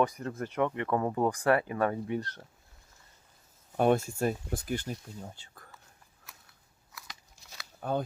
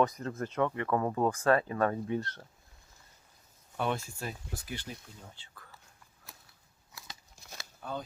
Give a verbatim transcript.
Ось рюкзачок, в якому було все і навіть більше. А ось і цей розкішний пеньочок. А ось